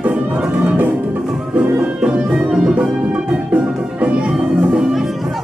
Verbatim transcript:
(no speech)